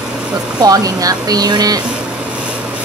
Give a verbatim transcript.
was clogging up the unit.